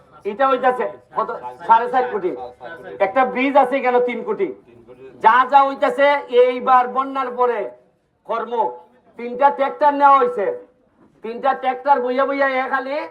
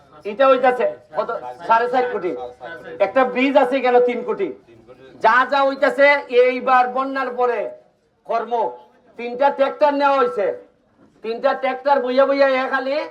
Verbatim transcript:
এটা হইতাছে কত সাড়ে চার কোটি, একটা ব্রিজ আছে গেল তিন কোটি, যা যা হইতাছে এইবার বন্যার পরে কর্ম। তিনটা ট্রাক্টর নেওয়া হয়েছে, তিনটা ট্রাক্টর বইয়া বইয়া এ খালি